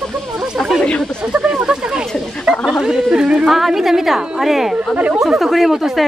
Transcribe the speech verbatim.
ソフトクリーム落としてない。ああ、見た見た。あれ、ソフトクリーム落とした。